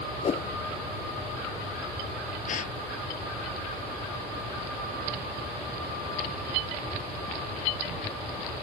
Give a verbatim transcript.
(no speech)